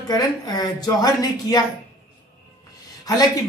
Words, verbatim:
करण जौहर ने किया है। हालांकि